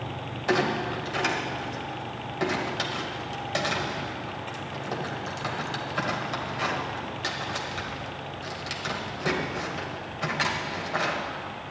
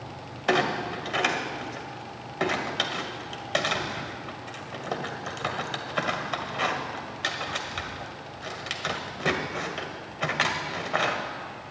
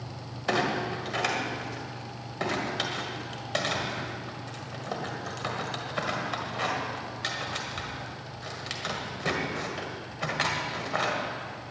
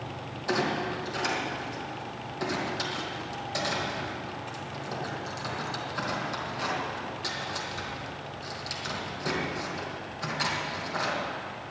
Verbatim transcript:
(no speech)